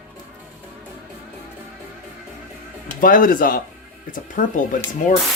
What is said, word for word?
Violet is a, it's a purple, but it's more